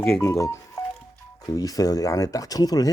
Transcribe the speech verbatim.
여기 있는 거 그 있어요. 안에 딱 청소를 해.